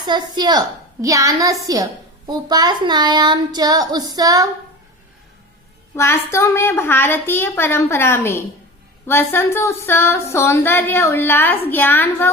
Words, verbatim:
सस्य ज्ञानस्य उपासनायां च उत्सव। वास्तव में भारतीय परंपरा में वसंत उत्सव सौंदर्य, उल्लास, ज्ञान व